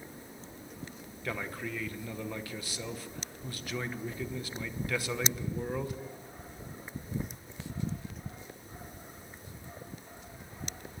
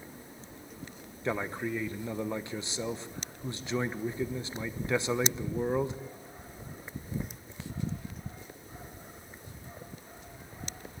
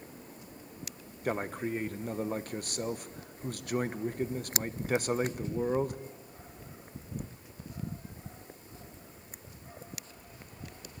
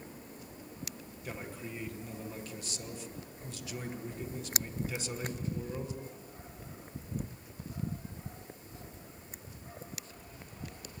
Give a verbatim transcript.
Shall I create another like yourself, whose joint wickedness might desolate the world?